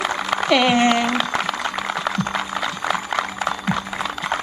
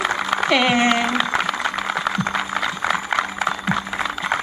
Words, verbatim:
Eh...